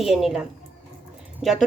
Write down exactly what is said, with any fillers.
দিয়ে নিলাম। যত